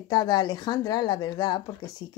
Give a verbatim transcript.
Alejandra, la verdad, porque sí